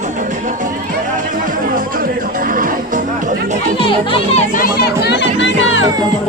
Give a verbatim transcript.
¡Baile, baile, baile! ¡Con las manos!